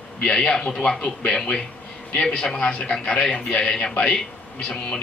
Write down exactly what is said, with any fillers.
biaya mutu waktu B M W. Dia bisa menghasilkan karya yang biayanya baik, bisa memenuhi